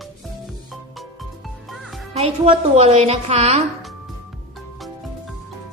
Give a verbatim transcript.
ให้ทั่วตัวเลยนะคะ